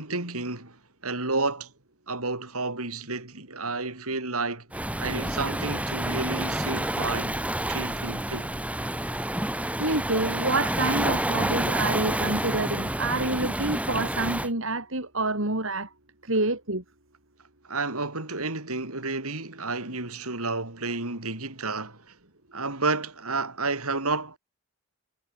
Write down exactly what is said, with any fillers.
Thinking a lot about hobbies lately. I feel like I need something to pull me so I think through. Me too. What kind of hobbies are you considering? Are you looking for something active or more act- creative? I'm open to anything really. I used to love playing the guitar, uh, but uh, I have not